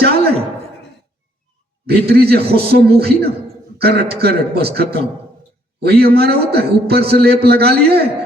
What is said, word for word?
ચાલે. भीतरी जे खुस्सो मुखी ना करट करट बस खत्म. वही हमारा होता है. ऊपर से लेप लगा लिए